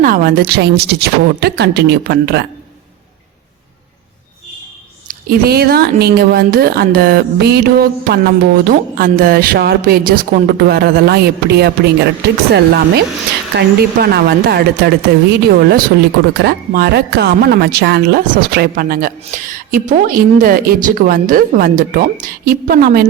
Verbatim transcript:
நான் வந்து chain stitch போட்டு கண்டினியூ பண்ணுறேன். இதே தான் நீங்கள் வந்து அந்த பீட் ஒர்க் பண்ணும்போதும் அந்த ஷார்ப் எட்ஜஸ் கொண்டுட்டு வர்றதெல்லாம் எப்படி அப்படிங்கிற ட்ரிக்ஸ் எல்லாமே கண்டிப்பாக நான் வந்து அடுத்தடுத்த வீடியோவில் சொல்லி கொடுக்குறேன். மறக்காமல் நம்ம சேனலை சப்ஸ்கிரைப் பண்ணுங்கள். இப்போது இந்த எட்ஜுக்கு வந்து வந்துட்டோம். இப்போ நம்ம என்ன